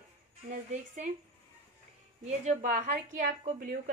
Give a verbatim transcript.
नजदीक से। ये जो बाहर की आपको ब्लू